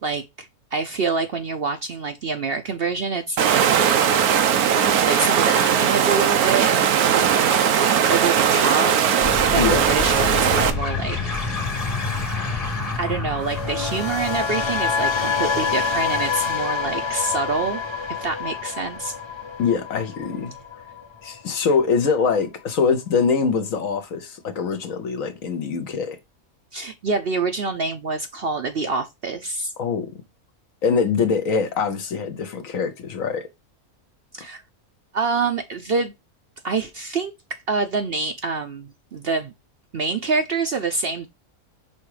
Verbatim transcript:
Like, I feel like when you're watching like the American version, it's it's more like, I don't know, like the humor and everything is like completely different, and it's more like subtle, if that makes sense. Yeah, I hear you. So is it like, so it's the name was The Office, like originally, like in the U K? Yeah, the original name was called The Office. Oh, and it did it, it obviously had different characters, right? Um, the I think uh the name um the main characters are the same